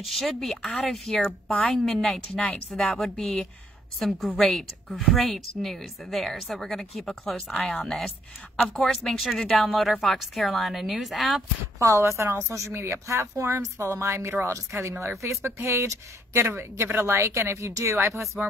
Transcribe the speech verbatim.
It should be out of here by midnight tonight, so that would be some great, great news there. So we're going to keep a close eye on this. Of course, make sure to download our Fox Carolina News app. Follow us on all social media platforms. Follow my meteorologist Kylie Miller Facebook page. Give, give it a like, and if you do, I post more